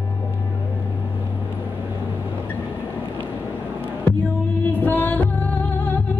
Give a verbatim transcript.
永放